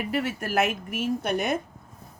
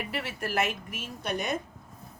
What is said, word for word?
red with a light green color.